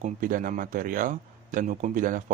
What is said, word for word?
hukum pidana material dan hukum pidana